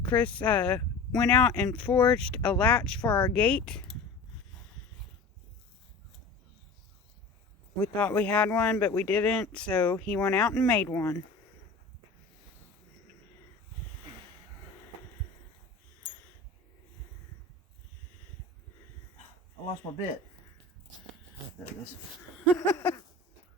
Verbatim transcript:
Chris uh, went out and forged a latch for our gate. We thought we had one, but we didn't, so he went out and made one. I lost my bit. There it is.